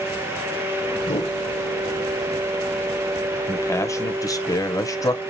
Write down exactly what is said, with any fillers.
In a passion of despair, I struck